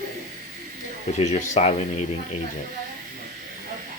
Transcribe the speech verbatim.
which is your silent eating agent.